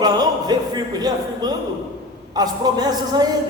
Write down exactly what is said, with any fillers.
Abraão, reafirmando as promessas a ele.